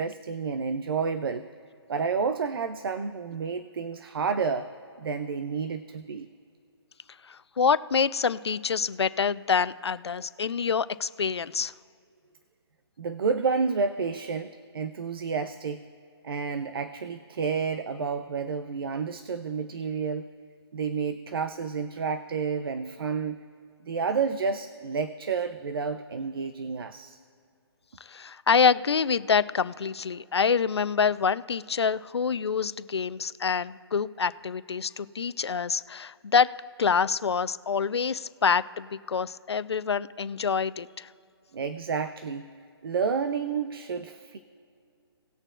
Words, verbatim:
interesting and enjoyable, but I also had some who made things harder than they needed to be. What made some teachers better than others in your experience? The good ones were patient, enthusiastic, and actually cared about whether we understood the material. They made classes interactive and fun. The others just lectured without engaging us. I agree with that completely. I remember one teacher who used games and group activities to teach us. That class was always packed because everyone enjoyed it. Exactly. Learning should feel